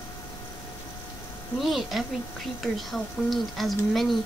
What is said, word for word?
We need every creeper's help. We need as many